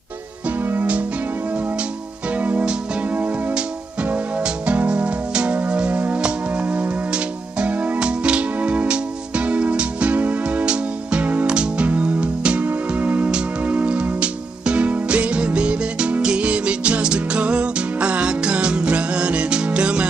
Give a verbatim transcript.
Baby, baby, give me just a call. I come running, don't mind.